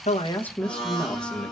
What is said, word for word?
Well, I asked Miss Mouse in the